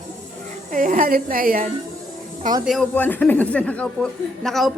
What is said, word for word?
Ayan, halit na yan. Kaunti yung upuan namin kasi nakaupo, nakaupo